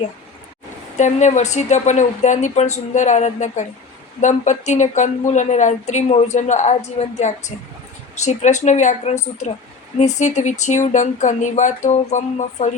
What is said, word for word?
તેમને વર્ષી તપ અને ઉપદાનની પણ સુંદર આરાધના કરી. દંપતીને કંદમૂળ અને રાત્રિ ભોજનનો આજીવન ત્યાગ છે. શ્રી પ્રશ્ન વ્યાકરણ સૂત્ર: નિશ્ચિત વિચ્છિયું ડંક નિવાતો વમ ફલી